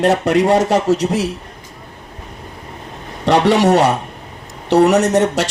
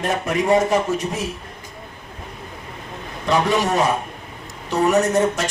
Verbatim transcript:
मेरा परिवार का कुछ भी प्रॉब्लम हुआ तो उन्होंने मेरे